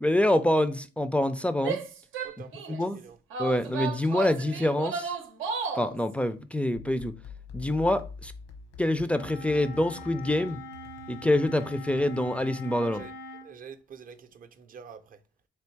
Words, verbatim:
Mais d'ailleurs, en parlant de, en parlant de ça, pardon, dis-moi, ouais, ouais, non mais dis-moi la différence. Enfin, non, pas, ok, pas du tout. Dis-moi ce- quel jeu t'as préféré dans Squid Game et quel jeu t'as préféré dans Alice in Borderland. J'allais j'allais te poser la question, bah tu me diras après.